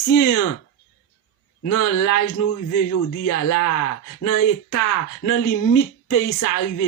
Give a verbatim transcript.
haïtien dans l'âge nous arrivé aujourd'hui là, dans état, dans limite pays ça arrivé